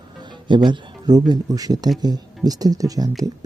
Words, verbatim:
এবার রুবেন ও সে তাকে বিস্তারিত জানতে